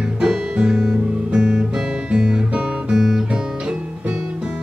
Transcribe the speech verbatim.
(no speech)